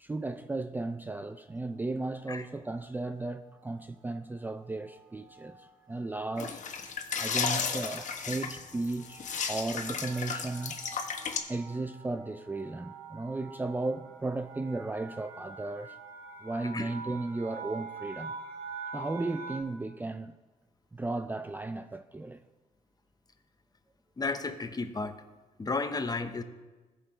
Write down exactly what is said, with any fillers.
should express themselves, you know, they must also consider that consequences of their speeches. You know, laws against uh, hate speech or defamation exist for this reason. You know, it's about protecting the rights of others while maintaining your own freedom. So, how do you think we can draw that line effectively? That's the tricky part. Drawing a line is